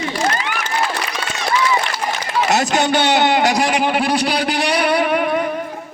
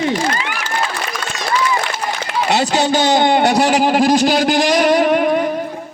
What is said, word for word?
আজকে আমরা এখন পুরস্কার দেব।